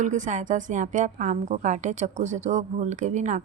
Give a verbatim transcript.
की सहायता से यहाँ पे आप आम को काटे चक्कू से तो भूल के भी ना